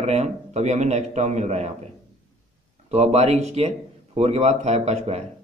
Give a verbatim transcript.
रहे हैं हम तो अभी हमें नेक्स्ट टर्म मिल रहा है यहाँ पे। तो अब बारी किसकी है, फोर के बाद फाइव का स्क्वायर।